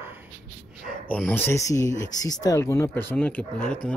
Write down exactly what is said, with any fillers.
O no sé si exista alguna persona que pudiera tener